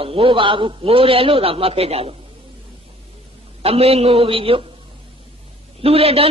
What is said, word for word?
ငိုပါဘူးငိုတယ်လို့တော့မှတ်ခဲ့ကြတော့အမေငိုပြီးပြုတ်လူတဲ့